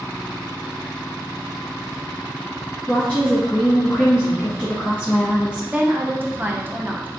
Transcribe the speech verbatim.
Splotches of green and crimson drifted across my eyes. Then I looked defiant or not.